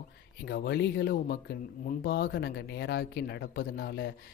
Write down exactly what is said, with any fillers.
எங்கள் வழிகளை உமக்கு முன்பாக நாங்கள் நேராக்கி நடப்பதனால